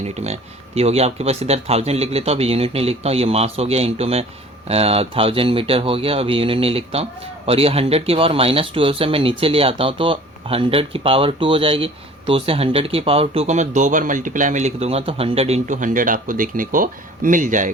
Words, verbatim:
Unit में। ये हो गया आपके पास, इधर थाउजेंड लिख लेता हूँ, अभी यूनिट नहीं लिखता हूँ। ये मास हो गया इंटू में थाउजेंड मीटर हो गया, अभी यूनिट नहीं लिखता हूँ। और ये हंड्रेड की पावर माइनस टू है, उसे मैं नीचे ले आता हूँ तो हंड्रेड की पावर टू हो जाएगी। तो उसे हंड्रेड की पावर टू को मैं दो बार मल्टीप्लाई में लिख दूंगा तो हंड्रेड इंटू हंड्रेड आपको देखने को मिल जाएगा।